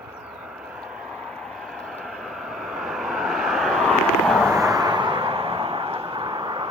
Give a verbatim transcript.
(no speech)